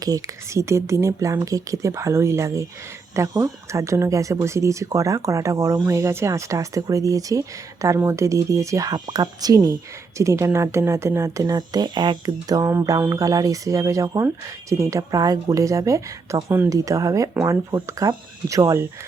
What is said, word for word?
Cake. শীতের দিনে plum cake খেতে ভালোই লাগে। দেখো তার জন্য গ্যাসে বসিয়ে দিয়েছি কড়া। কড়াটা গরম হয়ে গেছে, আঁচটা আস্তে করে দিয়েছি। তার মধ্যে দিয়ে দিয়েছি হাফ কাপ চিনি। চিনিটা নাড়তে নাড়তে নাড়তে নাড়তে একদম ব্রাউন কালার এসে যাবে, যখন চিনিটা প্রায় গলে যাবে তখন দিতে হবে ওয়ান ফোর্থ কাপ জল।